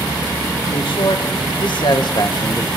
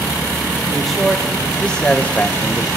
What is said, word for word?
In short, dissatisfaction with